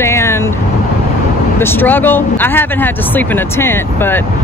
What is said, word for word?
understand the struggle. I haven't had to sleep in a tent, but